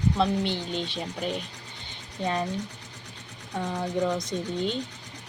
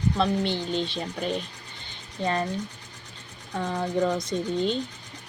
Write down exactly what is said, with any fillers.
mamimili syempre. Yan, uh, grocery.